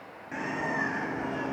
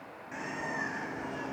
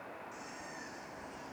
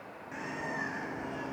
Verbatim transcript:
(no speech)